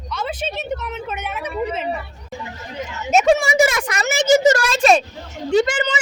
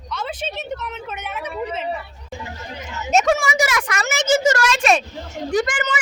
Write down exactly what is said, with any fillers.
অবশ্যই কিন্তু কমেন্ট করে জানাতে ভুলবেন না। দেখুন বন্ধুরা, সামনেই কিন্তু রয়েছে দ্বীপের